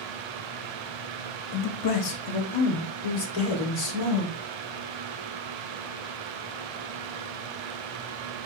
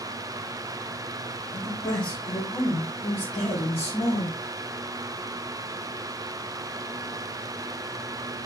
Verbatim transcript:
and the breast of a woman who is dead and small.